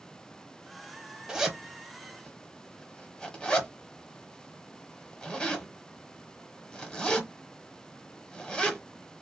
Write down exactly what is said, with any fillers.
(no speech)